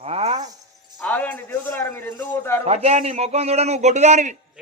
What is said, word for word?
ఆగండి దేవతలారా, మీరు ఎందుకు పోతారు? నీ ముఖం చూడ, నువ్వు గొడ్డుదానివి.